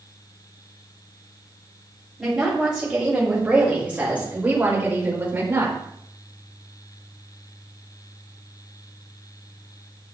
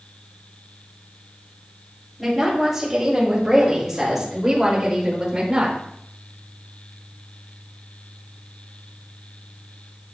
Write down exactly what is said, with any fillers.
McNutt wants to get even with Braley, he says, and we want to get even with McNutt.